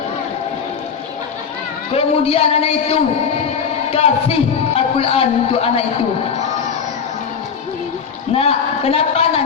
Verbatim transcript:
Kemudian anak itu kasih Al-Quran untuk anak itu. Nah, kenapa